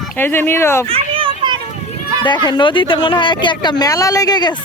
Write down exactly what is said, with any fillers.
এই যে নীরব, দেখেন নদীতে মনে হয় কি একটা মেলা লেগে গেছে।